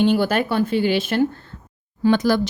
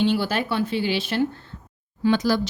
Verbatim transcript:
meaning होता है configuration, मतलब